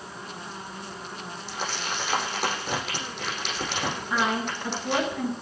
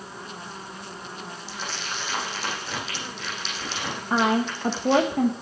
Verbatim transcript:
I, a fourth and